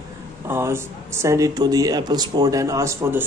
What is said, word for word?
uh, send it to the Apple Sport and ask for the